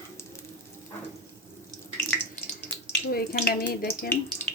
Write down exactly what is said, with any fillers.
তো এখানে আমি দেখেন